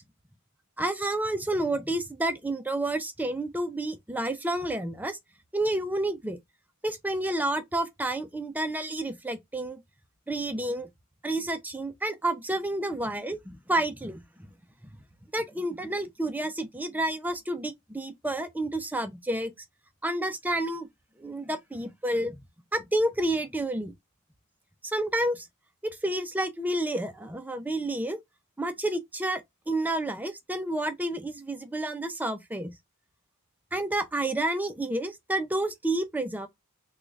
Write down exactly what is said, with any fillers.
I have also noticed that introverts tend to be lifelong learners in a unique way. We spend a lot of time internally reflecting, reading, researching, and observing the world quietly. That internal curiosity drives us to dig deeper into subjects, understanding the people, or think creatively. Sometimes it feels like we, li- uh, we live much richer in our lives than what i- is visible on the surface. And the irony is that those deep reserve